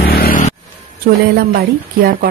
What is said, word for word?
চলে এলাম বাড়ি, কি আর